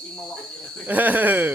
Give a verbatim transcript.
อิงมาบอก